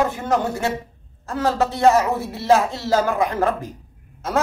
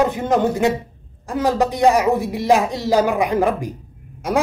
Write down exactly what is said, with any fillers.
أعرف إنه مذنب، أما البقية أعوذ بالله إلا من رحم ربي.